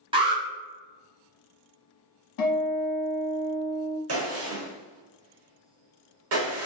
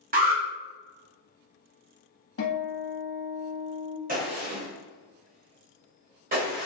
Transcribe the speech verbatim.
(no speech)